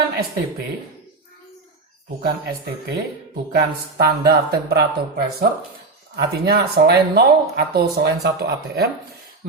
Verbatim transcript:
bukan S T P, bukan S T P, bukan standar temperature pressure, artinya selain nol atau selain satu A T M,